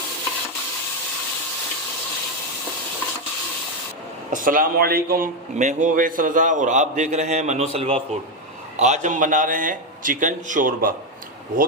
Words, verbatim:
अस्सलाम वालेकुम, मैं हूँ अवैस रज़ा और आप देख रहे हैं मनोसलवा फूड। आज हम बना रहे हैं चिकन शोरबा।